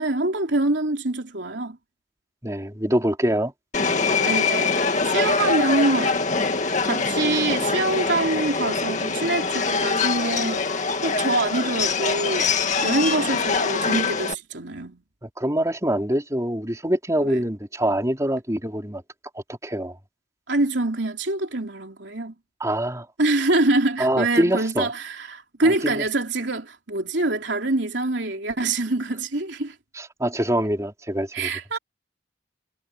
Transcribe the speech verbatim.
네. 한번 배워 놓으면 진짜 좋아요. 네. 믿어 볼게요. 알죠. 수영하면 같이 수영장 가서 친해지고 나중에 꼭 저 아니더라도 여행 가셔서도 재밌게 놀 수 있잖아요. 아 그런 말 하시면 안 되죠. 우리 소개팅하고 왜요? 있는데 저 아니더라도 이래 버리면 어떡 어떡해요. 아니 저는 그냥 친구들 말한 거예요. 아. 아 왜 벌써 찔렸어. 아 그니깐요. 찔렸어. 저 지금 '뭐지? 왜 다른 이상을 얘기하시는 거지?' 아 죄송합니다. 제가, 제가, 제가.